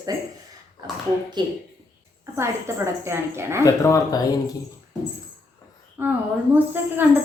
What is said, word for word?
Okay. അപ്പോൾ അടുത്ത product കാണിക്കാനേ. എത്ര മാർക്കായി എനിക്ക്? ആ ഓൾമോസ്റ്റ് ഒക്കെ കണ്ട